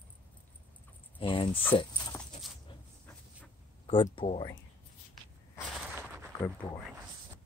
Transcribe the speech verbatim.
And sit. Good boy. Good boy.